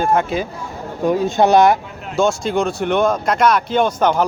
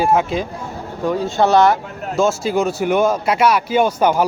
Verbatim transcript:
থাকে। তো ইনশাল্লাহ দশটি গরু ছিল। কাকা কি অবস্থা? ভালো